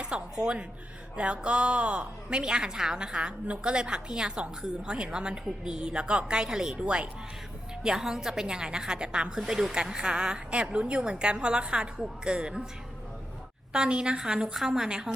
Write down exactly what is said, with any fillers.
สองคนแล้วก็ไม่มีอาหารเช้านะคะนุกก็เลยพักที่นี่สองคืนเพราะเห็นว่ามันถูกดีแล้วก็ใกล้ทะเลด้วยเดี๋ยวห้องจะเป็นยังไงนะคะเดี๋ยวตามขึ้นไปดูกันค่ะแอบลุ้นอยู่เหมือนกันเพราะราคาถูกเกินตอนนี้นะคะนุกเข้ามาในห้อง